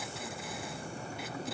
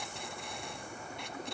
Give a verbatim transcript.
(no speech)